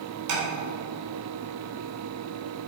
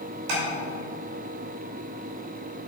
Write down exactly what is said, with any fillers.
(no speech)